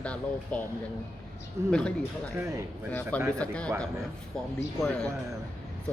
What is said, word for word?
ดาโลฟอร์มยังไม่ค่อยดีเท่าไหร่ฟอนบิสก้ากับฟอร์มดีกว่า